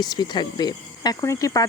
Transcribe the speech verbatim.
Crispy থাকবে। এখন একটি